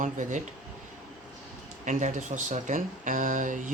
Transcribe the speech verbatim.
on with it, and that is for certain. Uh,